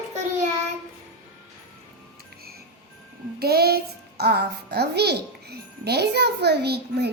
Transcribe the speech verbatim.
करूयात. Days of a week. Days of a week म्हणजे